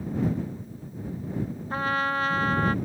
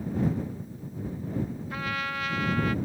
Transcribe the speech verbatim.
(no speech)